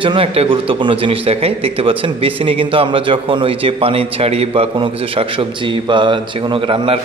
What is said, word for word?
জন্য একটা গুরুত্বপূর্ণ জিনিস দেখাই। দেখতে পাচ্ছেন বেসিনে কিন্তু আমরা যখন ওই যে পানি ছাড়ি বা কোনো কিছু শাকসবজি বা যে কোনো রান্নার